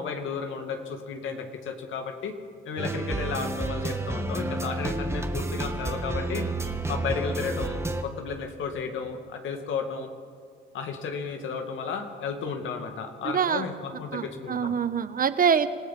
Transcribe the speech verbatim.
మొబైల్‌కి దూరంగా ఉండొచ్చు, స్క్రీన్ టైం తగ్గించొచ్చు కాబట్టి మేము ఇలా క్రికెట్ ఇలా ఆడటం వల్ల చేస్తూ ఉంటాం. ఇంకా సాటర్డే సండే పూర్తిగా సెలవు కాబట్టి బయటకు వెళ్ళి తిరగడం, కొత్త ప్లేస్‌లు ఎక్స్‌ప్లోర్ చేయడం, అది తెలుసుకోవటం, ఆ హిస్టరీని చదవటం వల్ల వెళ్తూ ఉంటాం అనమాట. ఆ రకంగా మేము మొత్తం తగ్గించుకుంటాం. అయితే